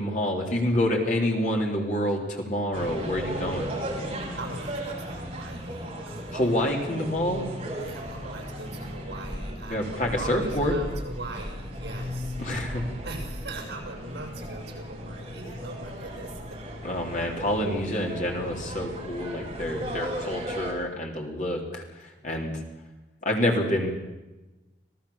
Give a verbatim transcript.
Hall. If you can go to anyone in the world tomorrow, where are you going? Hawaii Kingdom Hall? You gotta pack a surfboard. Oh man, Polynesia in general is so cool. Like their their culture and the look. And I've never been